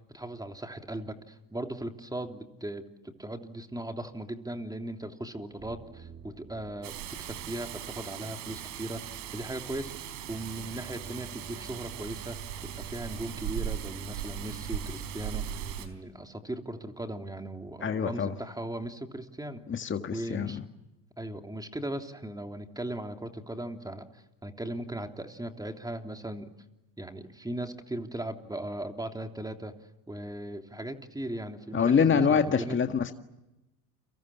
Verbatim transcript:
بتحافظ على صحة قلبك. برضه في الاقتصاد بت... بت- بتعد دي صناعة ضخمة جدا، لأن أنت بتخش بطولات وتبقى بتكسب فيها فبتاخد عليها فلوس كتيرة، فدي حاجة كويسة. ومن الناحية التانية بتديك شهرة كويسة، تبقى فيها نجوم كبيرة زي مثلا ميسي وكريستيانو، من أساطير كرة القدم يعني، ايوه والرمز طبعا. بتاعها هو ميسي وكريستيانو. ميسي ومش وكريستيانو. ايوه، ومش كده بس، احنا لو هنتكلم على كرة القدم فهنتكلم ممكن على التقسيمة بتاعتها مثلا. يعني في ناس كتير بتلعب بقى أربعة تلاتة تلاتة، وفي حاجات كتير يعني، في اقول مثلا لنا انواع مثلا أرجنت. التشكيلات مثلا.